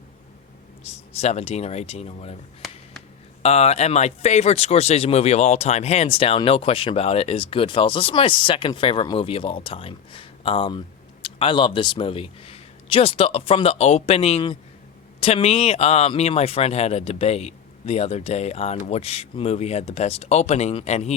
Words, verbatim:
seventeen or eighteen or whatever. Uh, and my favorite Scorsese movie of all time, hands down, no question about it, is Goodfellas. This is my second favorite movie of all time. Um, I love this movie. Just the, from the opening, to me, uh, me and my friend had a debate the other day on which movie had the best opening, and he